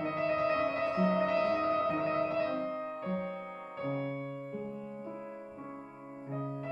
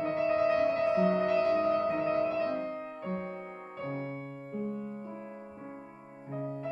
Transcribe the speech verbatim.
(no speech)